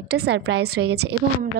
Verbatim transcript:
একটা সারপ্রাইজ হয়ে গেছে এবং আমরা